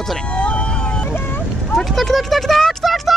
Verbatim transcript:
それ。来た来た来た来た来た来た来た。